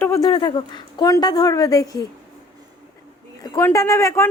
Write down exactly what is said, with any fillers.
top ধরে থাকো, কোনটা ধরবে দেখি, কোনটা নেবে কোন